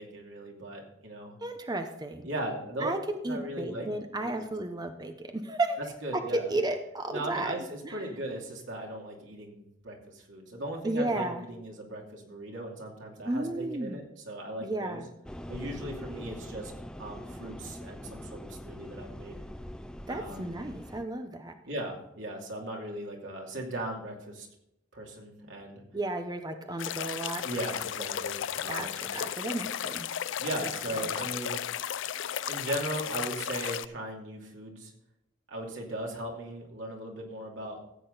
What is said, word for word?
bacon really, but, you know Interesting. yeah, those I can I eat really like bacon, I because absolutely love bacon. That's good, I can yeah. eat it all the No, I mean, time. it's it's pretty good, it's just that I don't like eating breakfast food, so the only thing I like Yeah. eating is a breakfast burrito, and sometimes that has bacon in Mm. it, so I like Yeah. those. But usually for me, it's just, um, fruits and some sort of smoothie that I've made. That's Um nice, I love that. Yeah, yeah, so I'm not really like a sit-down breakfast person, and Yeah, you're, like, on the go a lot? Yeah, exactly, Gotcha, um gotcha, that makes sense. Yeah, so, I mean, in general, I would say trying new foods, I would say does help me learn a little bit more about